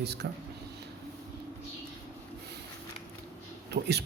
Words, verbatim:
इसका तो इस